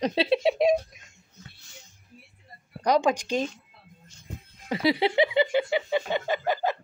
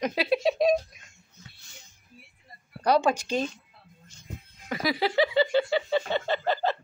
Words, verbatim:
Oh, Pachki.